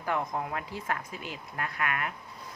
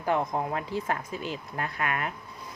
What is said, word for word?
ต่อของวันที่สามสิบเอ็ดนะคะ